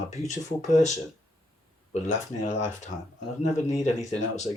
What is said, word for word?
A beautiful person would love me a lifetime, and I'd never need anything else again.